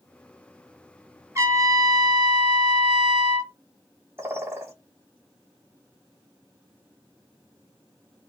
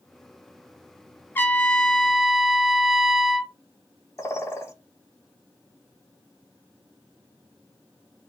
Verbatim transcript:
(no speech)